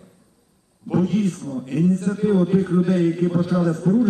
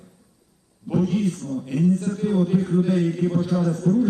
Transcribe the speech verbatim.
Бо дійсно ініціативу тих людей, які почали з порушення,